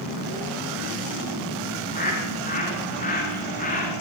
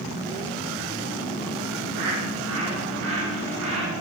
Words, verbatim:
(no speech)